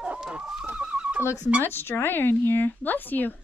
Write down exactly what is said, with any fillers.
It looks much drier in here. Bless you.